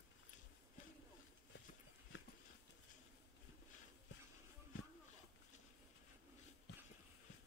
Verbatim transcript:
(no speech)